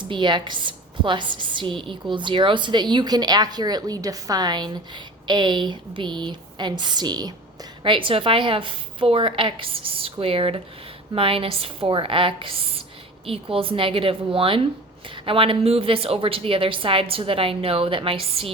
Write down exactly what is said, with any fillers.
bx plus c equals zero so that you can accurately define a, b, and c, right? So if I have four x squared minus four x equals negative one, I want to move this over to the other side so that I know that my c